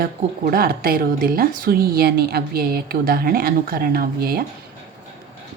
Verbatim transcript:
ಅದಕ್ಕೂ ಕೂಡ ಅರ್ಥ ಇರುವುದಿಲ್ಲ. ಸುಯ್ಯನೆ ಅವ್ಯಯಕ್ಕೆ ಉದಾಹರಣೆ ಅನುಕರಣ ಅವ್ಯಯ.